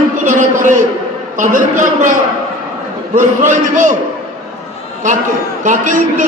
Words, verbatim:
যারা করে তাদেরকে আমরা প্রশ্রয় দিব, কাকে কাকে